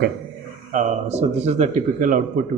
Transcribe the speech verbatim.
Okay. Uh, so this is the typical output